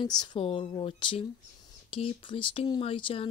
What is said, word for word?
Thanks for watching. Keep visiting my channel.